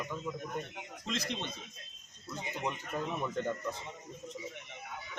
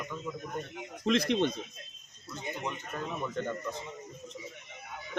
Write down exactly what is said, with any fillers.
Police কি বলছে? Police তো বলতে চাই না, বলছে ডাক্তার